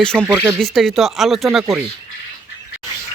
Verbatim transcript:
এই সম্পর্কে বিস্তারিত আলোচনা করি।